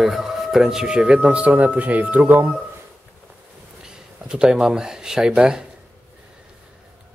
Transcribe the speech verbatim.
Wkręcił się w jedną stronę, później w drugą. A tutaj mam siajbę.